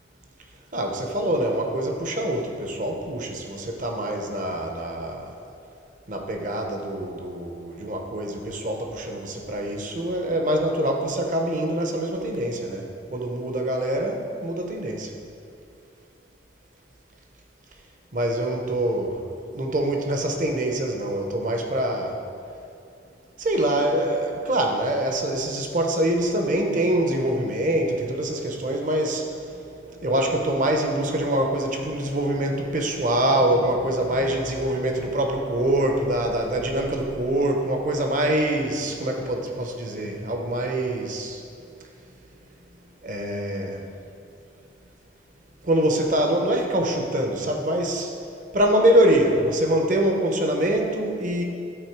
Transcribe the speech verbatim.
Ah, você falou, né? Uma coisa puxa a outra, o pessoal puxa. Se você tá mais na, na, na pegada do, do- de uma coisa e o pessoal tá puxando você para isso, é é mais natural que você acabe indo nessa mesma tendência, né? Quando muda a galera, muda a tendência. Mas eu não tô, não tô muito nessas tendências, não. Eu tô mais pra, sei lá, é- claro, né? Essa- esses esportes aí, eles também têm um desenvolvimento, tem todas essas questões, mas eu acho que eu tô mais em busca de alguma coisa tipo um desenvolvimento pessoal, alguma coisa mais de desenvolvimento do próprio corpo, da, da, da dinâmica do corpo, uma coisa mais, como é que eu posso posso dizer? Algo mais, quando você está, não não é recalchutando, sabe? Mas para uma melhoria, você manter um condicionamento e